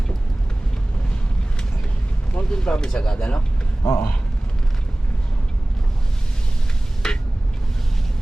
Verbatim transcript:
Mountain province agad, ano? Oo.